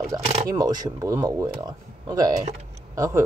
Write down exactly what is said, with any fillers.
爆炸，陰謀全部都冇嘅原來。OK，啊佢